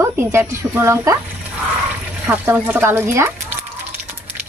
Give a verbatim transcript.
তিন চারটি শুকনো লঙ্কা, হাফ চামচ মতো কালো জিরা,